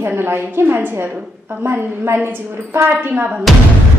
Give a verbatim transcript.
हेर्न लागि के मान्छेहरू मान मान्नेज्यूहरू पार्टीमा भन्नु